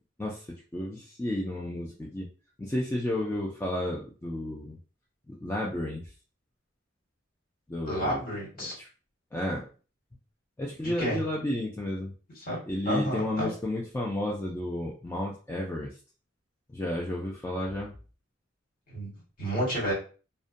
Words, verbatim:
Nossa, tipo, eu viciei numa música aqui. Não sei se você já ouviu falar do Labyrinth, do... É, Labyrinth, tipo, é, é tipo de de, de quem? labirinto mesmo. Sabe? Ele tem Aham, uma ah, música muito famosa do Mount Everest. Já, já ouviu falar já? Monte Everest.